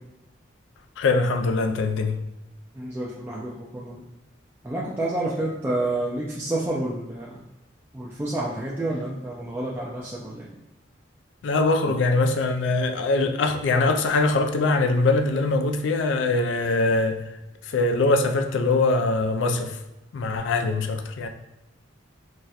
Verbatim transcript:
خير الحمد لله. انت الدنيا. مم، زي الفل يا حبيبي والله. انا كنت عايز اعرف كده، انت ليك في السفر وال... والفسح والحاجات دي، ولا انت منغلق على نفسك ولا ايه؟ لا بخرج يعني مثلا آه، الأخ يعني اقصى حاجه خرجت بقى عن البلد اللي انا موجود فيها. آه، في اللي هو سافرت اللي هو مصيف مع اهلي مش اكتر يعني.